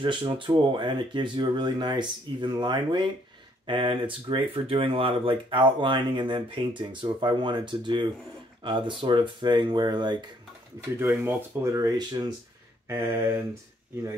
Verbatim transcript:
traditional tool, and it gives you a really nice even line weight, and it's great for doing a lot of like outlining and then painting. So if I wanted to do uh, the sort of thing where like if you're doing multiple iterations and you know